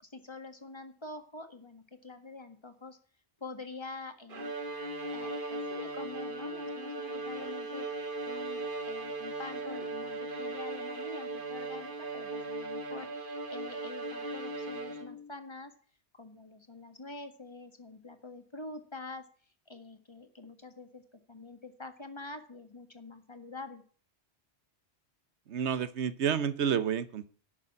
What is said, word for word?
si solo es un antojo y bueno, qué clase de antojos podría, eh, eh, pues sí, comer, ¿no? No es no es necesariamente un, eh, un pan con mantequilla de maní, aunque sea orgánica, pero pues a lo mejor eh, el plato de opciones más sanas, como lo son las nueces o un plato de frutas, eh, que, que muchas veces pues también te sacia más y es mucho más saludable. No, definitivamente le voy a encon